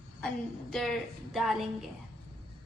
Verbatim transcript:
अंदर डालेंगे।